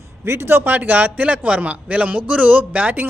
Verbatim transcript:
వీటితో పాటుగా తిలక్ వర్మ వీళ్ళ ముగ్గురు బ్యాటింగ్